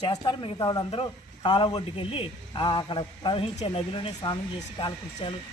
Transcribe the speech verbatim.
చేస్తారు. మిగతా వాళ్ళందరూ కాలం ఒడ్డుకెళ్ళి అక్కడ ప్రవహించే నదిలోనే స్నానం చేసి కాలకృత్యాలు